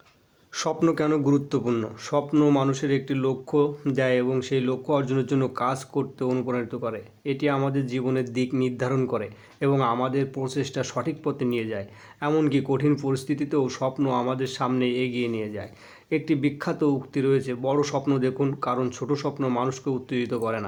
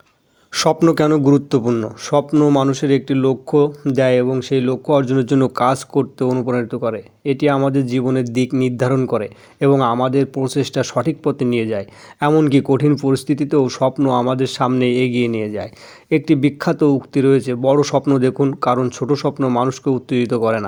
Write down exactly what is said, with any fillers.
স্বপ্ন কেন গুরুত্বপূর্ণ? স্বপ্ন মানুষের একটি লক্ষ্য দেয় এবং সেই লক্ষ্য অর্জনের জন্য কাজ করতে অনুপ্রাণিত করে। এটি আমাদের জীবনের দিক নির্ধারণ করে এবং আমাদের প্রচেষ্টা সঠিক পথে নিয়ে যায়। এমনকি কঠিন পরিস্থিতিতেও স্বপ্ন আমাদের সামনে এগিয়ে নিয়ে যায়। একটি বিখ্যাত উক্তি রয়েছে, বড় স্বপ্ন দেখুন, কারণ ছোট স্বপ্ন মানুষকে উত্তেজিত করে না।